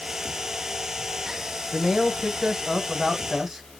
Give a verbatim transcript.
The mail picked us up about dusk.